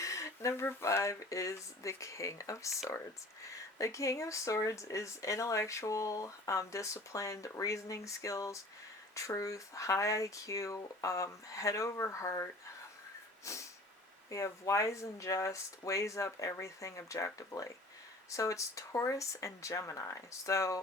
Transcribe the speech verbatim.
Number five is the King of Swords. The King of Swords is intellectual, um, disciplined, reasoning skills, truth, high I Q, um, head over heart. We have wise and just, weighs up everything objectively. So it's Taurus and Gemini. So